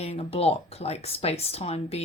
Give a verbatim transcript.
being a block, like space-time being